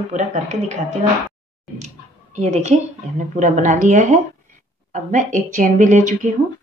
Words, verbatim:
पूरा करके दिखाती हूँ। ये देखिए हमने पूरा बना लिया है। अब मैं एक चेन भी ले चुकी हूँ।